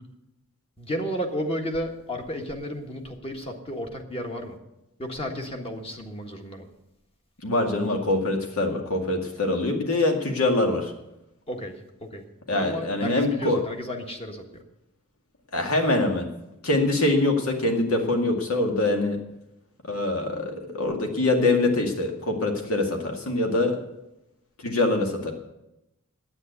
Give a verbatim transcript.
Genel olarak o bölgede arpa ekenlerin bunu toplayıp sattığı ortak bir yer var mı? Yoksa herkes kendi alıcısını bulmak zorunda mı? Var canım, var. Kooperatifler var. Kooperatifler alıyor. Bir de yani tüccarlar var. Okey, okey. Yani, Ama yani herkes hem biliyor zaten, ko- herkes aynı kişilere satıyor. hemen hemen. Kendi şeyin yoksa, kendi depon yoksa orada yani e, oradaki ya devlete işte kooperatiflere satarsın ya da tüccarlara satar.